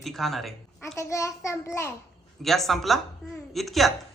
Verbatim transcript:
ती खाणार आहे. आता गॅस संपलाय. गॅस संपला इतक्यात?